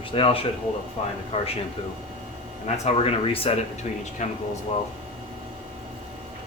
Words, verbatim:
So they all should hold up fine to car shampoo. And that's how we're going to reset it between each chemical as well.